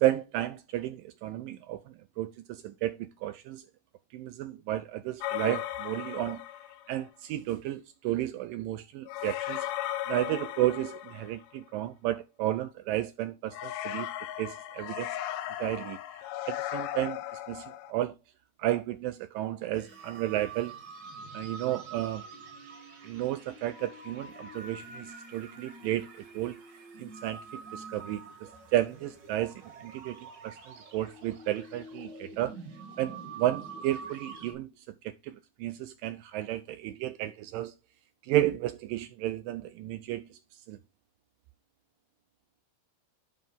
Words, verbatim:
spend time studying astronomy often approaches the subject with cautious optimism, while others rely morely on anecdotal stories or emotional reactions. Neither approach is inherently wrong, but problems arise when personal belief replaces evidence entirely. At the same time, dismissing all eyewitness accounts as unreliable, uh, you know, uh, ignores the fact that human observation has historically played a role in scientific discovery. The challenges lies in integrating personal reports with verifiable data. When one carefully, even subjective experiences can highlight the area that deserves clear investigation rather than the immediate dismissal.